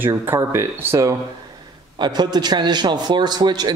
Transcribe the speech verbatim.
your carpet. So I put the transitional floor switch in